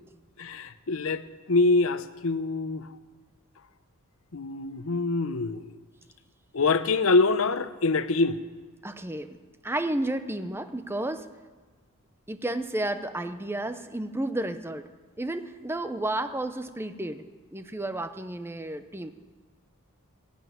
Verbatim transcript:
Let me ask you, hmm, working alone or in a team? Okay, I enjoy teamwork because you can share the ideas, improve the result. Even the work also splitted if you are working in a team.